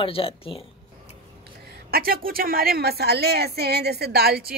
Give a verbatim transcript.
पड़ जाती हैं। अच्छा, कुछ हमारे मसाले ऐसे हैं जैसे दालचीनी